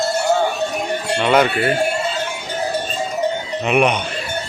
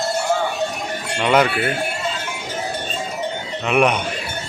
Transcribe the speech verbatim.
நல்லா இருக்கு. நல்லா